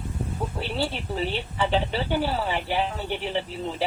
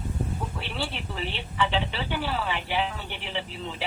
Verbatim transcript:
Buku ini ditulis agar dosen yang mengajar menjadi lebih mudah